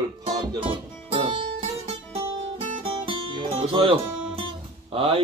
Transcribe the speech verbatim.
다 안 되면. 네. 어서 와요. 아이.